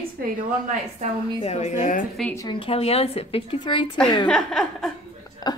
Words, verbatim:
Speed, a one night stand with musical theatre featuring Kelly Ellis at fifty-three two.